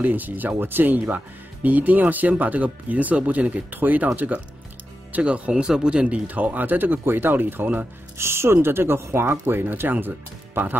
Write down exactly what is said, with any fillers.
练习一下。我建议吧，你一定要先把这个银色部件呢给推到这个这个红色部件里头啊，在这个轨道里头呢，顺着这个滑轨呢，这样子把它